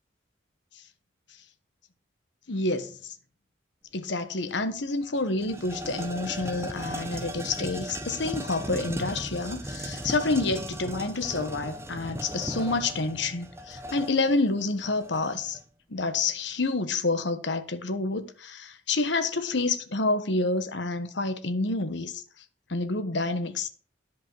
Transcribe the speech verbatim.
Yes, exactly. And season four really pushed the emotional and narrative stakes. The same Hopper in Russia, suffering yet determined to survive, adds so much tension. And Eleven losing her powers. That's huge for her character growth. She has to face her fears and fight in new ways. And the group dynamics